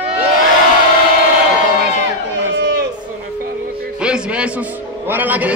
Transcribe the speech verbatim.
Começa aqui, começa. Dois versos. Bora lá,